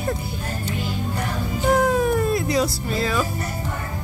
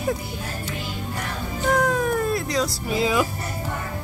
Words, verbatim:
Ay, Dios mío.